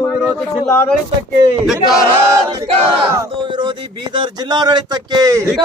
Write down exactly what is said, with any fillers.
ವಿರೋಧಿ ಜಿಲ್ಲಾಡಳಿತಕ್ಕೆ, ಹಿಂದೂ ವಿರೋಧಿ ಬೀದರ್ ಜಿಲ್ಲಾಡಳಿತಕ್ಕೆ